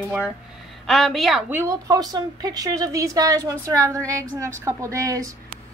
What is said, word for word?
anymore. Um, but yeah, we will post some pictures of these guys once they're out of their eggs in the next couple of days.